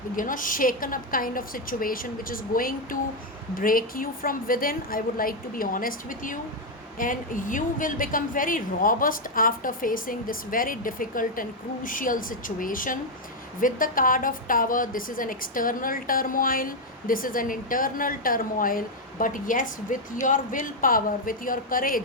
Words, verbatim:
you know, shaken up kind of situation which is going to break you from within. I would like to be honest with you. And you will become very robust after facing this very difficult and crucial situation. With the card of Tower, this is an external turmoil, this is an internal turmoil, but yes, with your willpower, with your courage,